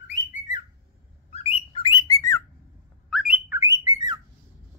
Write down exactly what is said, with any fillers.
(no speech)